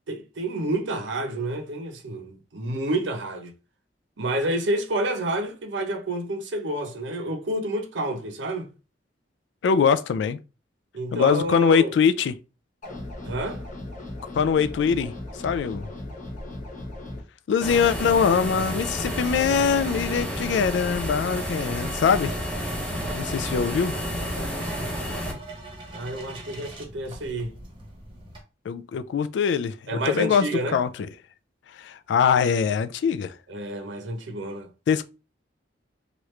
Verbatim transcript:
Tem, tem muita rádio, né? Tem, assim, muita rádio. Mas aí você escolhe as rádios que vai de acordo com o que você gosta, né? Eu, eu curto muito country, sabe? Eu gosto também. Eu gosto do Conway Então, Twitty. hã? Conway Twitty, sabe? o- Losing Up Não Ama, Mississippi Man, Meet It Together, Bound Again, sabe? Não sei se você já ouviu. Ah, eu acho que eu já escutei essa aí. Eu, eu curto ele. É Eu mais também gosto antiga, do né? country. Ah, é antiga. É mais antigona. Vocês